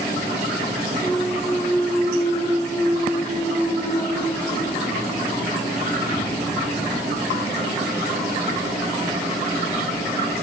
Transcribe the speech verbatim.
(no speech)